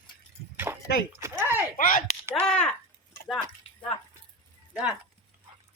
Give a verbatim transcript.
Hey! Hey! What? Da! Da! Da! Da!